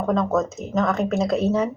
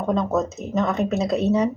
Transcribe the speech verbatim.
ako ng konti ng aking pinagkainan.